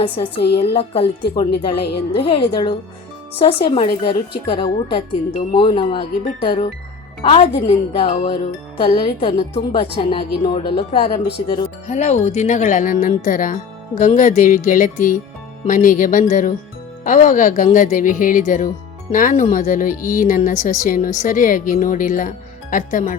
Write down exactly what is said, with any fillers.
ಸೊಸೆ ಎಲ್ಲ ಕಲಿತುಕೊಂಡಿದ್ದಾಳೆ ಎಂದು ಹೇಳಿದಳು. ಸೊಸೆ ಮಾಡಿದ ರುಚಿಕರ ಊಟ ತಿಂದು ಮೌನವಾಗಿ ಬಿಟ್ಟರು. ಆ ದಿನದಿಂದ ಅವರು ಲಲಿತನ್ನು ತುಂಬ ಚೆನ್ನಾಗಿ ನೋಡಲು ಪ್ರಾರಂಭಿಸಿದರು. ಹಲವು ದಿನಗಳ ನಂತರ ಗಂಗಾದೇವಿ ಗೆಳತಿ ಮನೆಗೆ ಬಂದರು. ಆವಾಗ ಗಂಗಾದೇವಿ ಹೇಳಿದರು, ನಾನು ಮೊದಲು ಈ ನನ್ನ ಸೊಸೆಯನ್ನು ಸರಿಯಾಗಿ ನೋಡಿಲ್ಲ, ಅರ್ಥ ಮಾಡಿ